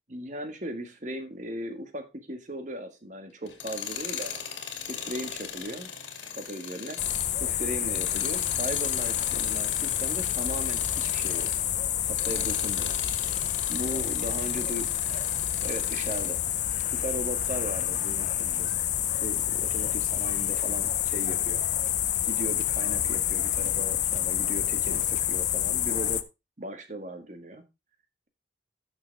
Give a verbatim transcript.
Yani, şöyle bir frame, eee, ufak bir kesi oluyor aslında, hani, çok fazla değil de bir frame çakılıyor kafa üzerine. Bu frame'le yapılıyor. CyberKnife denilen sistemde tamamen hiçbir şey yok. Kasaya dokunmuyor. Bu daha önce duy Evet, dışarıda. Süper robotlar vardı, duymuşsunuzdur. Bu otomotiv sanayinde falan şey yapıyor, gidiyor bir kaynak yapıyor bir tarafa, sonra gidiyor tekerini söküyor falan. Bir robot başlığı var, dönüyor.